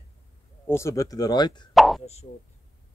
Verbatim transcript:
Also a bit to the right. Just short.